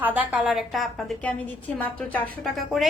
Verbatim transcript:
সাদা কালার একটা আপনাদেরকে আমি দিচ্ছি মাত্র চারশো টাকা করে।